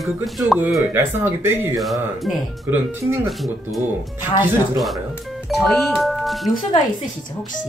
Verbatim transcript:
그 끝쪽을 얄쌍하게 빼기 위한 네. 그런 틱닝 같은 것도 다 기술이 들어가나요? 저희 요술가 있으시죠 혹시?